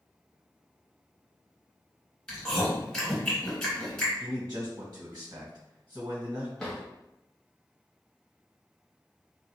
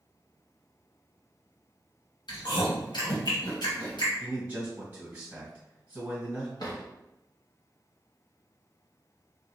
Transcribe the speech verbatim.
You knew just what to expect. So when the nut...